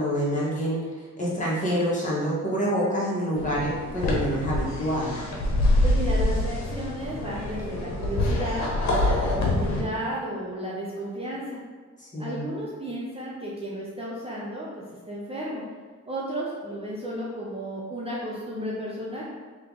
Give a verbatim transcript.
cuando ven a alguien extranjero usando cubrebocas en lugares pues, donde no es habitual. Pues mira, las reacciones van desde la curiosidad, la comodidad o la desconfianza. Sí. Algunos piensan que quien lo está usando pues está enfermo, otros lo ven solo como una costumbre personal.